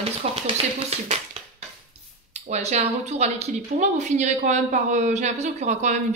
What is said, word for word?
les scorpions, c'est possible. Ouais, j'ai un retour à l'équilibre. Pour moi, vous finirez quand même par... Euh, j'ai l'impression qu'il y aura quand même une